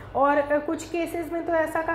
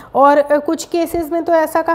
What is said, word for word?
और कुछ केसेस में तो ऐसा